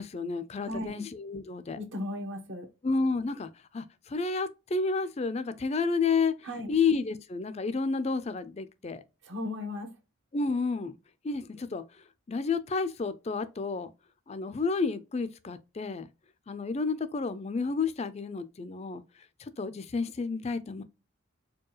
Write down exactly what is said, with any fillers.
すよね、体はい。全身運動で。いいと思います。うん、なんか、あ、それやってみます。なんか手軽ではい。いいです。なんかいろんな動作ができて。そう思います。うんうん、いいですね。ちょっとラジオ体操と、あと、あの、お風呂にゆっくり浸かって、あの、いろんなところを揉みほぐしてあげるのっていうのを、ちょっと実践してみたいとおも